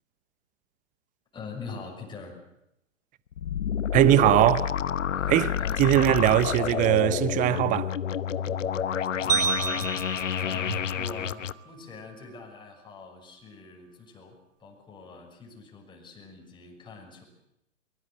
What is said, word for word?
呃，你好，Peter。哎，你好，哎，今天来聊一些这个兴趣爱好吧。好啊，呃，我目前最大的爱好是足球，包括踢足球本身以及看球。